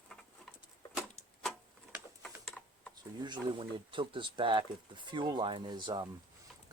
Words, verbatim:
So usually when you tilt this back, if the fuel line is um,